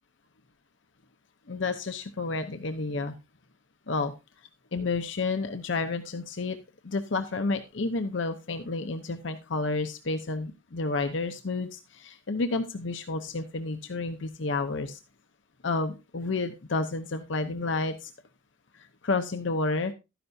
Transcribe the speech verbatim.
That's such a poetic idea. Well, emotion, driven sunset. The platform might even glow faintly in different colors based on the rider's moods. It becomes a visual symphony during busy hours, uh, with dozens of gliding lights crossing the water.